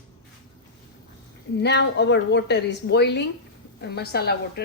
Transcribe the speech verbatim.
Now our water is boiling, uh, masala water.